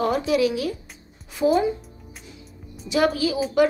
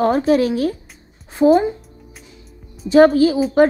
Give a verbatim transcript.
और करेंगे। फोम जब ये ऊपर